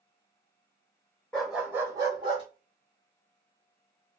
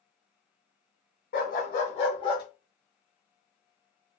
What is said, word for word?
(no speech)